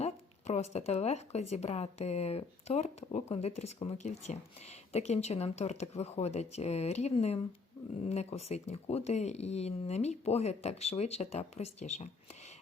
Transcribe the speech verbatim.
просто та легко зібрати торт у кондитерському кільці. Таким чином тортик виходить рівним, не косить нікуди і, на мій погляд, так швидше та простіше.